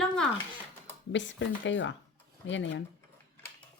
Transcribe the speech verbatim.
Lang ah. Best friend kayo ah. Ayan na yun.